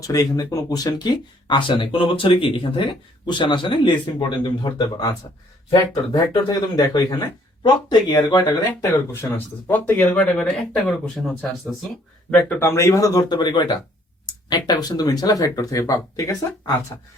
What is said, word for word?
বছরে এখানে কোনো কোশ্চেন কি আসে নাই, কোনো বছরে কি এখান থেকে কোশ্চেন আসে নাই, লেস ইম্পর্টেন্ট তুমি ধরতে পারো। আচ্ছা ভেক্টর, ভেক্টর থেকে তুমি দেখো এখানে প্রত্যেক ইয়ারে কয়টা করে একটা করে কোশ্চেন আসতেছে, প্রত্যেক ইয়ারে কয়টা করে একটা করে কোশ্চেন হচ্ছে আসতেছে। ভেক্টরটা আমরা এইভাবে ধরতে পারি কয়টা, একটা কোশ্চেন তুমি ইনশাআল্লাহ ভেক্টর থেকে পাবো, ঠিক আছে। আচ্ছা